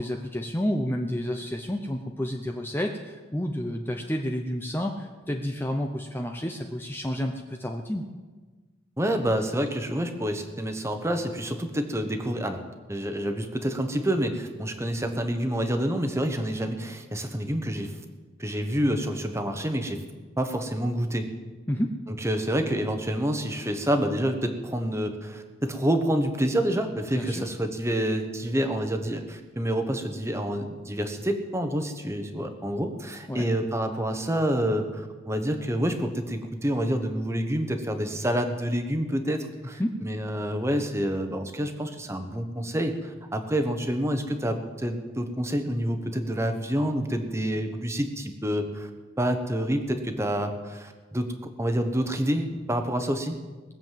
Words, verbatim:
des applications ou même des associations qui vont te proposer des recettes ou d'acheter des légumes sains, peut-être différemment qu'au supermarché. Ça peut aussi changer un petit peu ta routine. Ouais, bah c'est vrai que je, ouais, je pourrais essayer de mettre ça en place et puis surtout peut-être euh, découvrir. Ah non, j'a- j'abuse peut-être un petit peu, mais bon, je connais certains légumes, on va dire de nom, mais c'est vrai que j'en ai jamais. Il y a certains légumes que j'ai que j'ai vus euh, sur le supermarché, mais que j'ai pas forcément goûté. Mhm. Donc euh, c'est vrai que éventuellement, si je fais ça, bah déjà peut-être prendre, euh, peut-être reprendre du plaisir déjà, le fait Bien que ça sûr. soit divers, divers, on va dire di- que mes repas soient divers en diversité, en gros si tu, voilà, en gros. Ouais. Et euh, par rapport à ça, euh, on va dire que ouais, je pourrais peut-être écouter, on va dire de nouveaux légumes, peut-être faire des salades de légumes peut-être. Mhm. Mais euh, ouais, c'est euh, bah, en tout cas, je pense que c'est un bon conseil. Après, éventuellement, est-ce que tu as peut-être d'autres conseils au niveau peut-être de la viande ou peut-être des glucides type euh, pâtes, riz, peut-être que tu as d'autres, on va dire d'autres idées par rapport à ça aussi?